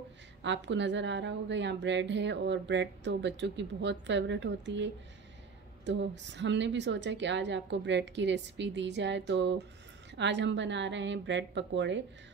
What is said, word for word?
आपको नज़र आ रहा होगा यहाँ ब्रेड है, और ब्रेड तो बच्चों की बहुत फेवरेट होती है, तो हमने भी सोचा कि आज आपको ब्रेड की रेसिपी दी जाए। तो आज हम बना रहे हैं ब्रेड पकोड़े,